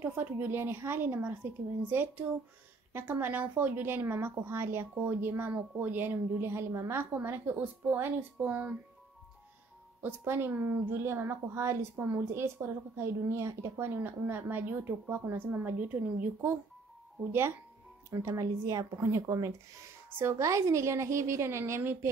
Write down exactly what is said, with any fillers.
Tofaa tujuliane hali na marafiki wenzetu. Na kama naufaa ujuliane mamako hali akoje, mama ukoje, yani umjulie hali mamako. Maana usipo yani usipo usipani mjulia mamako hali, usipo muuliza ile siku atatoka kai dunia, itakuwa ni una, una majuto kwako. Unasema majuto ni mjukuu. Kuja mtamalizia hapo kwenye comment. So guys, niliona hii video na nami pia